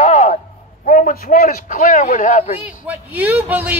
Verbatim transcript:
God. Romans one is clear what happens. What you believe.